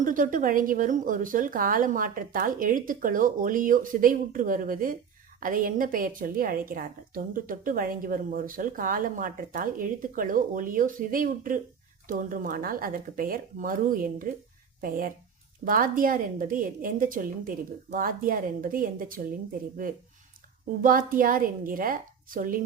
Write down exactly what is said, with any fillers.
தொன்று தொட்டு வழங்கி வரும் ஒரு சொல் கால மாற்றத்தால் எழுத்துக்களோ ஒலியோ சிதைவுற்று வருவது அதை என்ன பெயர் சொல்லி அழைக்கிறார்கள்? தொன்று தொட்டு வழங்கி வரும் ஒரு சொல் கால மாற்றத்தால் எழுத்துக்களோ ஒலியோ சிதைவுற்று தோன்றுமானால் அதற்கு பெயர் மறு என்று பெயர். வாத்தியார் என்பது எந்த சொல்லின் தெரிவு? வாத்தியார் என்பது எந்த சொல்லின் தெரிவு? உபாத்தியார் என்கிற சொல்லின்